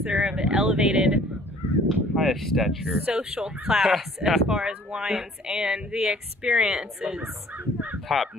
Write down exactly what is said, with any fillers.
sort of elevated highest stature social class as far as wines, and the experience is top